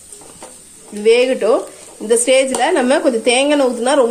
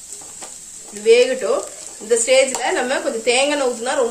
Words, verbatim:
வேகட்டும். இந்த ஸ்டேஜ்ல நம்ம கொஞ்சம் தேங்காய் ஊத்துனா